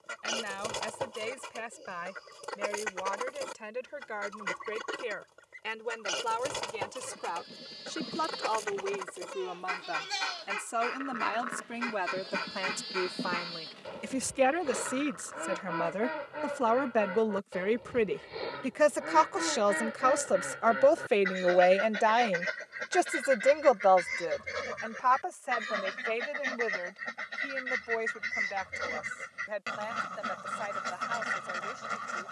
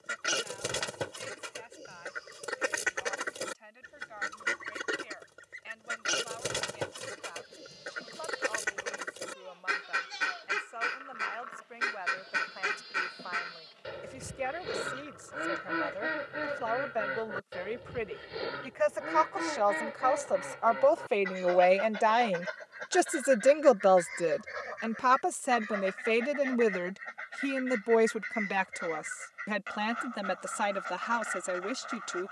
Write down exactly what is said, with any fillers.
And now, as the days passed by, Mary watered and tended her garden with great care, and when the flowers began to sprout, she plucked all the weeds that grew among them. And so in the mild spring weather, the plants grew finely. "If you scatter the seeds," said her mother, "the flower bed will look very pretty, because the cockle shells and cowslips are both fading away and dying, just as the dingle bells did. And Papa said when they faded and withered, he and the boys would come back to us. You had planted them at the side of the house as I wished you to,